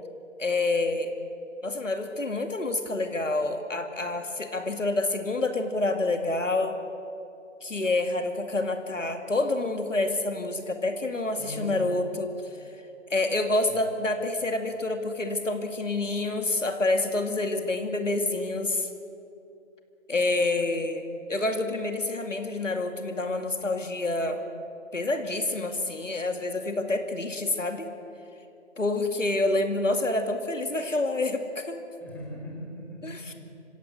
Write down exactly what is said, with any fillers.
É... Nossa, Naruto tem muita música legal. A, a, a abertura da segunda temporada é legal, que é Haruka Kanata. Todo mundo conhece essa música, até quem não assistiu Naruto. É, eu gosto da, da terceira abertura porque eles estão pequenininhos, aparecem todos eles bem bebezinhos. É, eu gosto do primeiro encerramento de Naruto, me dá uma nostalgia pesadíssima, assim. Às vezes eu fico até triste, sabe? Porque eu lembro, nossa, eu era tão feliz naquela época.